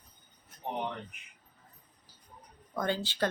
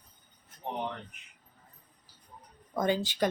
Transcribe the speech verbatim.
orange orange color